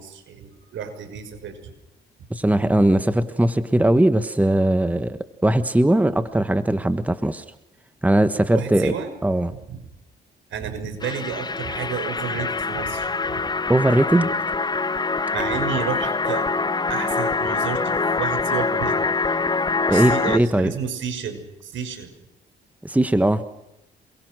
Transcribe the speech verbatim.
مصر يعني رحت بيه سافرت. بص انا ح- انا سافرت في مصر كتير قوي، بس آه، واحد سيوه من اكتر الحاجات اللي حبيتها في مصر. انا سافرت. واحد سيوة. اه. انا بالنسبة لي دي اكتر حاجة اوفر ريتد في مصر، اوفر ريتد. مع اني رحت احسن ريزورت في واحد سيوة كلها. ايه سي... ايه كان اسمه طيب. سيشل سيشل. سيشل اه.